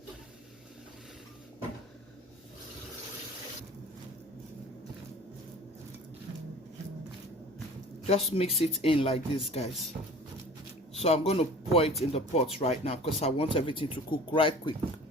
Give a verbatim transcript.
Just mix it in like this, guys. So I'm going to pour it in the pot right now because I want everything to cook right quick.